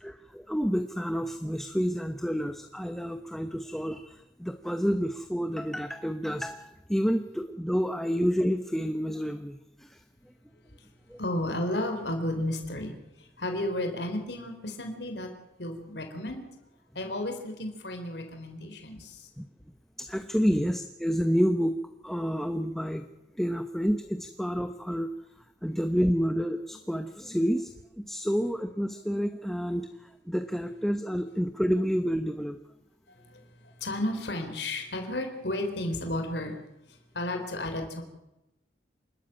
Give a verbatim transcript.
I'm a big fan of mysteries and thrillers. I love trying to solve the puzzle before the detective does, even t- though I usually fail miserably. Oh, I love a good mystery. Have you read anything recently that you recommend? I'm always looking for new recommendations. Actually, yes, there's a new book uh, out by Tana French. It's part of her uh, Dublin Murder Squad series. It's so atmospheric and the characters are incredibly well developed. Tana French. I've heard great things about her. I'll have to add that to